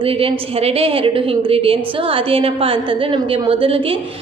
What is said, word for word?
Ingredients ಎರಡೇ ಎರಡು ingredients. ಅದೇನಪ್ಪ ಅಂತಂದರೆ ನಮಗೆ ಮೊದಲಿಗೆ